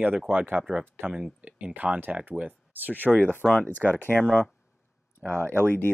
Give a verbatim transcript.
other quadcopter I've come in, in contact with. So show you the front. It's got a camera, uh, L E D